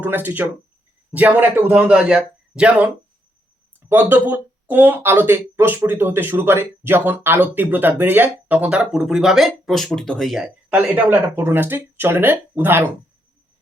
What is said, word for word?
ফটোনেস্টি। চলো যেমন একটা উদাহরণ দেওয়া যাক, যেমন পদ্মফুল কম আলোতে প্রস্ফুটিত হতে শুরু করে, যখন আলোর তীব্রতা বেড়ে যায় তখন তারা পুরোপুরিভাবে প্রস্ফুটিত হয়ে যায়। তাহলে এটা হলো একটা ফটোনেস্টিক চলনের উদাহরণ।